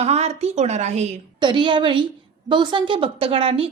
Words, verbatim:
महाआरती होणार आहे. तरी यावेळी बहुसंख्य भक्तगणांनी